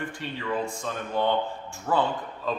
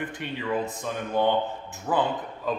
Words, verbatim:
fifteen-year-old son-in-law drunk of